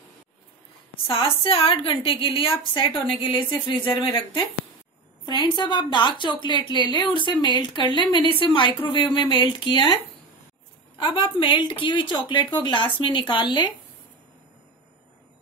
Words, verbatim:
सात से आठ घंटे के लिए आप सेट होने के लिए इसे फ्रीजर में रख दें। फ्रेंड्स, अब आप डार्क चॉकलेट ले लें और उसे मेल्ट कर लें। मैंने इसे माइक्रोवेव में मेल्ट किया है। अब आप मेल्ट की हुई चॉकलेट को ग्लास में निकाल लें।